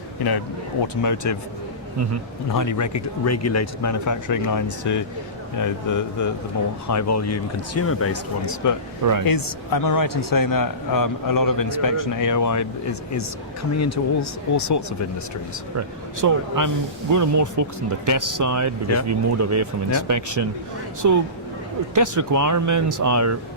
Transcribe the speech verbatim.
you know, automotive mm-hmm. and highly reg- regulated manufacturing lines to, you know, the, the, the more high-volume consumer-based ones. But right. is am I right in saying that um, a lot of inspection A O I is, is coming into all all sorts of industries? Right. So I'm going to more focus on the test side because yeah. we moved away from inspection. Yeah. So test requirements are